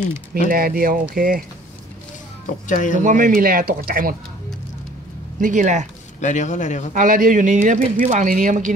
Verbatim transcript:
มีแลเดียวโอเคตกใจผมว่าไม่มีแลตกใจหมดนี่กี่แลแลเดียวเขาแลเดียวครับอ่าแลเดียวอยู่ในนี้นะพี่พี่วางในนี้เมื่อกี้